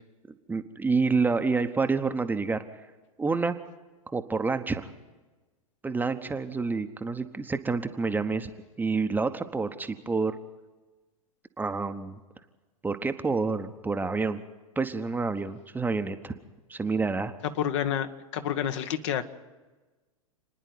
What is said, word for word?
Y, la- y hay varias formas de llegar. Una, como por lancha. Pues lancha, eso le, no sé exactamente cómo se llames. Y la otra por, sí, por, am, ¿por qué? Por, por avión. Pues eso no es avión, eso es avioneta. Se mirará. Capurgana, Capurgana es el que queda